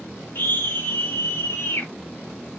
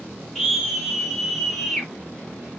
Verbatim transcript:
(no speech)